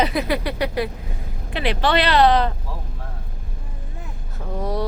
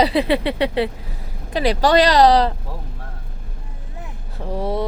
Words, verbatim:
cái này bao nhiêu? Ồ.